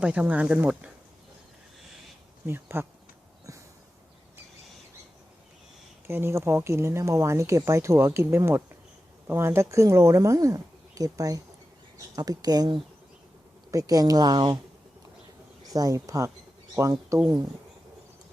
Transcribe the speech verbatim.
ไปทำงานกันหมดเนี่ยผักแค่นี้ก็พอกินแล้วนะเมื่อวานนี้เก็บไปถั่วกินไปหมดประมาณสักครึ่งโลได้มั้งเก็บไปเอาไปแกงไปแกงลาวใส่ผักกวางตุ้ง